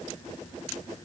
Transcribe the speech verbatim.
(no speech)